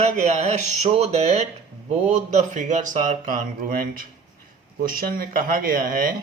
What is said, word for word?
गया है show that both the figures are congruent. Question में कहा गया है